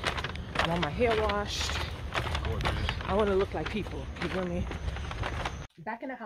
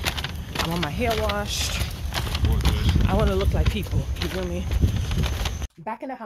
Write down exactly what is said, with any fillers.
I want my hair washed. I want to look like people. You feel me? Back in the house.